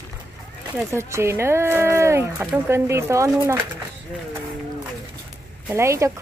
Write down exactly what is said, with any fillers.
Giờ thật chị ơi, họ trong cơn đi to luôn nè. Để lấy cho